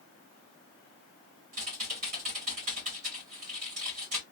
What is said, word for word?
(no speech)